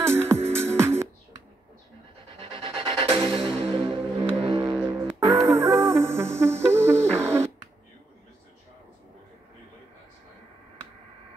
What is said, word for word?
(no speech)